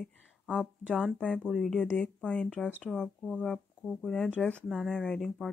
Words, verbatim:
आप जान पाएँ, पूरी वीडियो देख पाएँ, इंटरेस्ट हो आपको। अगर आपको कोई नया ड्रेस बनाना है वेडिंग पार्टी